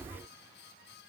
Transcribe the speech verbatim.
(no speech)